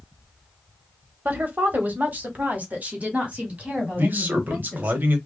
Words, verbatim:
But her father was much surprised that she did not seem to care about any These of the serpents princes. gliding in